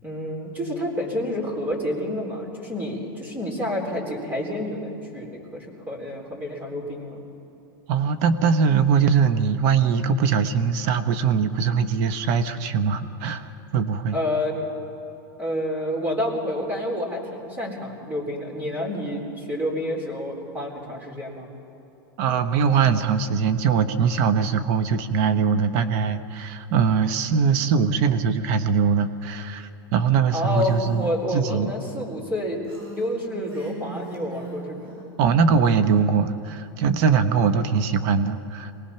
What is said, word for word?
嗯，就是它本身就是河结冰的嘛，就是你就是你下了台几个台阶，你就能去那个是河呃河面上溜冰了。哦，但但是如果就是你万一一个不小心刹不住，你不是会直接摔出去吗？会不会？呃呃，我倒不会，我感觉我还挺擅长溜冰的。你呢？你学溜冰的时候花了很长时间吗？呃，没有花很长时间，就我挺小的时候就挺爱溜的，大概呃四四五岁的时候就开始溜了，然后那个时候就是哦，我我我自己，们四五岁溜的是轮滑，你有玩过这个吗？哦，那个我也溜过，就这两个我都挺喜欢的。